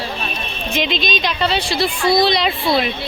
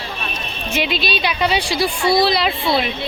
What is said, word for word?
যেদিকেই তাকাবে শুধু ফুল আর ফুল।